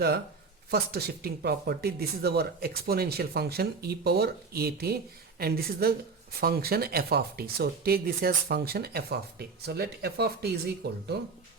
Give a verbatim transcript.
the first shifting property. This is our exponential function e power at, and this is the function f of t. So take this as function f of t. So let f of t is equal to